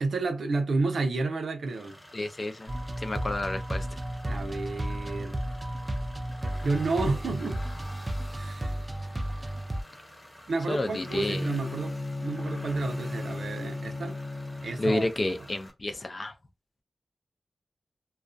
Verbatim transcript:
Esta la, la tuvimos ayer, ¿verdad? Creo. Sí, sí, sí. Sí me acuerdo la respuesta. A ver... Yo no. me acuerdo Solo cuál diré... puse, no me acuerdo, no me acuerdo cuál de las otras era. A ver, ¿esta? Eso. Yo diré que empieza.